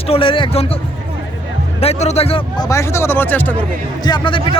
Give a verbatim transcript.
স্টলের একজন দায়িত্বরত একজন ভাইয়ের সাথে কথা বলার চেষ্টা করবো যে আপনাদের পিঠা